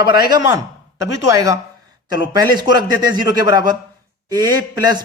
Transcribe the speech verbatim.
बराबर आएगा मान, तभी तो आएगा। चलो पहले इसको रख देते हैं जीरो के बराबर, ए प्लस